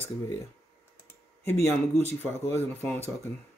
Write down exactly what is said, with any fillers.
excavator. He be Yamaguchi before I was on the phone talking